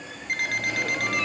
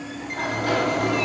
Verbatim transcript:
(no speech)